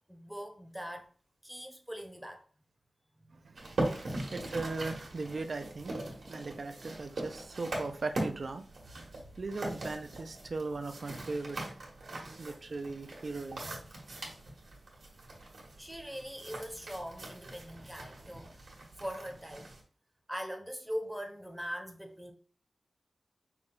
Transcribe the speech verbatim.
book that keeps pulling me back. It's uh, the weight, I think, and the characters are just so perfectly drawn. Elizabeth Bennet is still one of my favorite literary heroines. She really is a strong, independent character for her time. I love the slow burn romance between